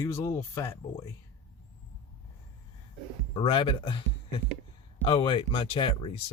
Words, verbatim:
He was a little fat boy. Rabbit. Oh, wait, my chat reset.